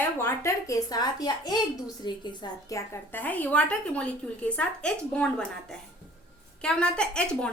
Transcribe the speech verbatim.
Water के साथ या एक दूसरे के साथ क्या करता है, ये वाटर के मॉलिक्यूल के साथ एच बॉन्ड बनाता है। क्या बनाता है? H bond